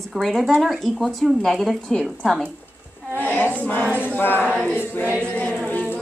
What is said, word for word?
is greater than or equal to negative two? Tell me. X minus five is greater than or equal